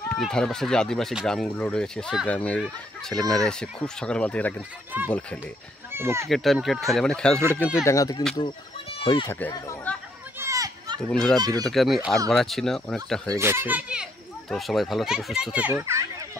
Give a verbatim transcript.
যে ধারে পাশে যে আদিবাসী গ্রামগুলো রয়েছে সেই গ্রামের ছেলেমেয়েরা এসে খুব সকালবেলাতে এরা কিন্তু ফুটবল খেলে এবং ক্রিকেট টাইম ক্রিকেট খেলে, মানে খেলাধুলাটা কিন্তু এই ডাঙ্গাতে কিন্তু হয়েই থাকে একদম। তো বন্ধুরা ভিডিওটাকে আমি আর বাড়াচ্ছি না, অনেকটা হয়ে গেছে। তো সবাই ভালো থেকো, সুস্থ থেকো।